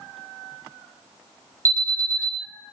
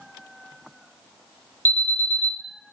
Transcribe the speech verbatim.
(no speech)